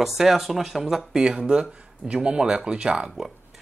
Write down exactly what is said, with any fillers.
processo, nós temos a perda de uma molécula de água.